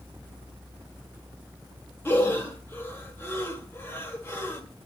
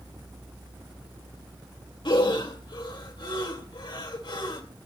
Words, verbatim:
(no speech)